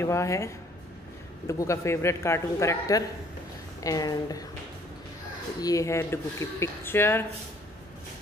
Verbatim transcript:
वह है डुगू का फेवरेट कार्टून कैरेक्टर एंड ये है डुगू की पिक्चर।